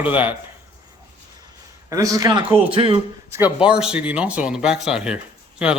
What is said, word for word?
of that. And this is kind of cool too. It's got bar seating also on the backside here. It's got